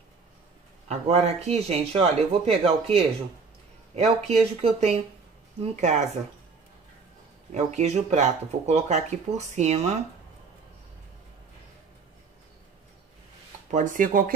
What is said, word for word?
Agora aqui, gente, olha, eu vou pegar o queijo. É o queijo que eu tenho em casa. É o queijo prato. Vou colocar aqui por cima. Pode ser qualquer